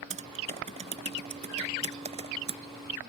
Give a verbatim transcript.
(no speech)